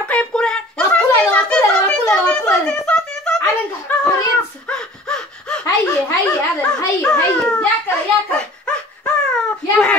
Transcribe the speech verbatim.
qayb ku lahayn waa kulay waa kulay waa kulay waa kulay calanka xoriyad haye haye adan haye haye yaa kale yaa kale yaa